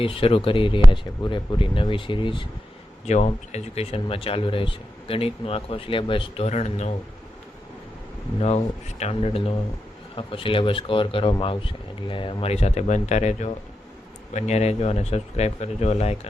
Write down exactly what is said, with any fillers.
શરૂ કરી રહ્યા છે પૂરેપૂરી નવી સિરીઝ જે હોમ એજ્યુકેશનમાં ચાલુ રહેશે. ગણિતનો આખો સિલેબસ ધોરણ નવ નવ સ્ટાન્ડર્ડનો આખો સિલેબસ કવર કરવામાં આવશે. એટલે અમારી સાથે બનતા રહેજો, બન્યા રહેજો અને સબસ્ક્રાઈબ કરજો, લાઈક